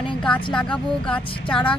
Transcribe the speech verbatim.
মানে গাছ লাগাবো, গাছ চারা